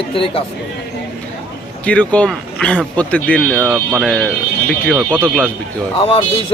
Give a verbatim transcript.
ক্ষেত্রেই কাজ করি। কিরকম প্রত্যেকদিন মানে বিক্রি হয়, কত গ্লাস বিক্রি হয়? আমার দুইশো